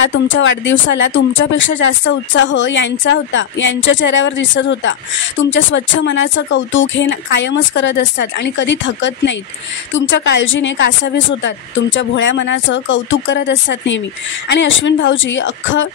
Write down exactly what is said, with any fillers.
तुमच्या वाढदिवसाला तुमच्यापेक्षा जास्त उत्साह यांचा होता, यांच्या चेहऱ्यावर दिसत होता. तुमच्या स्वच्छ मनाचं कौतुक हे कायमच करत असतात आणि कधी थकत नाहीत. तुमच्या काळजीने कासावीस होतात. तुमच्या भोळ्या मनाचं कौतुक करत असतात नेहमी. आणि अश्विन भाऊजी अख्खं